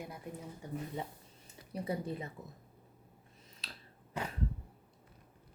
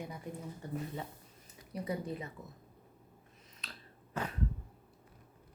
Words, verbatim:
natin yung kandila. Yung kandila ko.